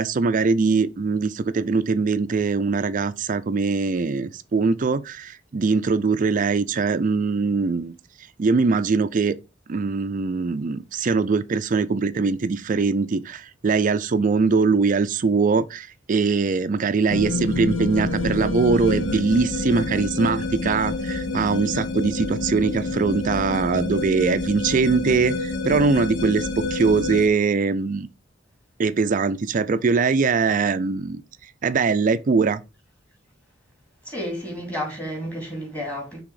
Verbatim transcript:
Adesso magari di, mh, visto che ti è venuta in mente una ragazza come spunto, di introdurre lei, cioè mh, io mi immagino che mh, siano due persone completamente differenti. Lei ha il suo mondo, lui ha il suo, e magari lei è sempre impegnata per lavoro, è bellissima, carismatica, ha un sacco di situazioni che affronta dove è vincente, però non una di quelle spocchiose mh, e pesanti, cioè proprio lei è, è bella, è pura. Sì, sì, mi piace, mi piace l'idea.